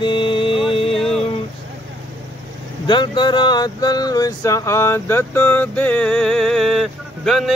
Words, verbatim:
دل کرا دل سعادت دے